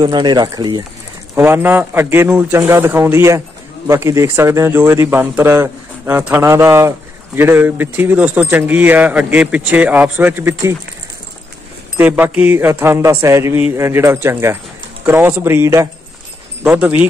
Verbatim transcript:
उन्होंने रख ली है। हवाना अगे नूं चंगा दिखाउंदी है, बाकी देख सकते हैं जो इहदी बंतर थणा दा जिहड़े बिथी भी दोस्तों चंगी है, अगे पिछे आपस विच बिथी ते बाकी थन दा साइज भी जिहड़ा चंगा है। क्रॉस ब्रीड है, दुध भी